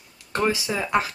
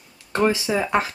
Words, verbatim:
Größe acht